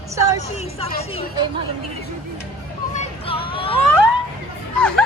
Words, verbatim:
Sashi, Sashi. Oh my god.